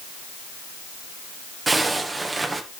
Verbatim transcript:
(no speech)